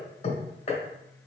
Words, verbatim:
(no speech)